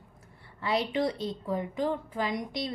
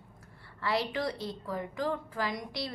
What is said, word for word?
I two equal to twenty